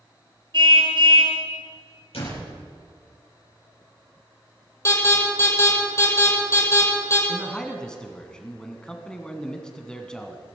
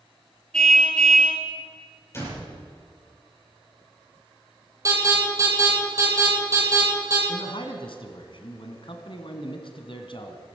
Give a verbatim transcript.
In the height of this diversion, when the company were in the midst of their jollity,